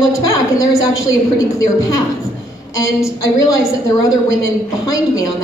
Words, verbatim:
I looked back and there was actually a pretty clear path. And I realized that there were other women behind me on that.